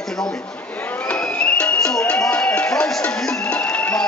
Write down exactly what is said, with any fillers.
economic. So my advice to you, my